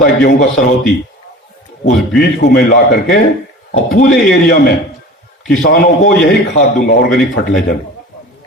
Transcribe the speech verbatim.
गेहूं का सर होती, उस बीज को मैं ला करके और पूरे एरिया में किसानों को यही खाद दूंगा, ऑर्गेनिक फर्टिलाइजर।